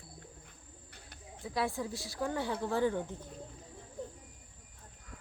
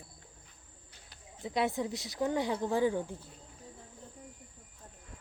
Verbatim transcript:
যে কাইসার বিশেষ করে না একেবারে রোদিকে